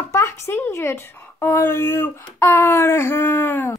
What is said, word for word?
My back's injured. Are you out of here?